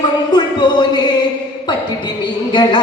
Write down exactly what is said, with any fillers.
പോലെ പറ്റിട്ട് മീൻകള